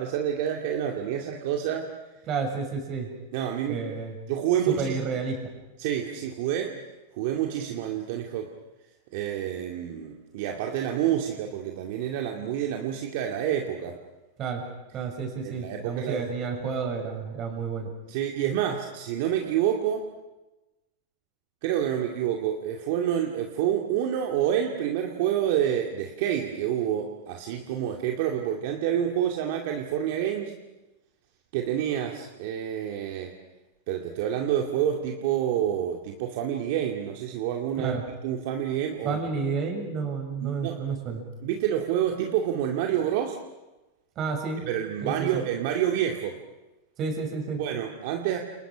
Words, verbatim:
A pesar de que haya que no, tenía esas cosas. Claro, sí, sí, sí. No, a mí eh, yo jugué súper irrealista. Sí, sí, jugué, jugué muchísimo al Tony Hawk. Eh, y aparte de la música, porque también era la, muy de la música de la época. Claro, claro, sí, sí, sí. La, la música que tenía el juego era, era muy buena. Sí, y es más, si no me equivoco, creo que no me equivoco, fue uno, fue uno o el primer juego de, de skate que hubo, así como skate propio, porque antes había un juego que se llamaba California Games, que tenías, eh, pero te estoy hablando de juegos tipo, tipo Family Game, no sé si vos alguna vez viste un Family Game. Family o... Game no, no, no, no me suena. ¿Viste los juegos tipo como el Mario Bros? Ah, sí. Pero el Mario, el Mario viejo. Sí, sí, sí, sí. Bueno, antes